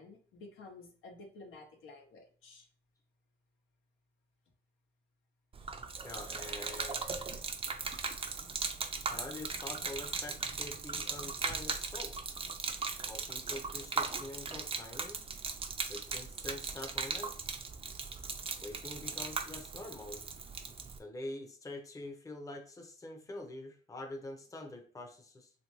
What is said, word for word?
becomes a diplomatic language. Yeah, and Charlie thoughtful effectively on silent folk. Open to recipiental silence, witness settlement, waiting becomes less normal. Delay starts to feel like system failure rather than standard processes.